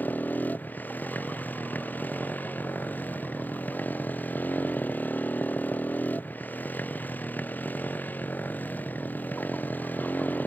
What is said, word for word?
(no speech)